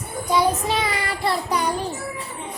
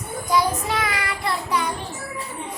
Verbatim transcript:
ચાલીસ ને આઠ અડતાલીસ.